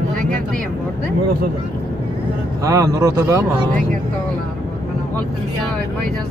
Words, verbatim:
Langarda ham borda. Nurotada. Ha, Nurotadami? Langar tog'lari bor. Mana Oltinsoy, Maydon